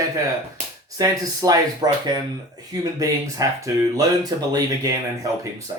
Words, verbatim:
Santa, Santa's sleigh is broken. Human beings have to learn to believe again and help him save.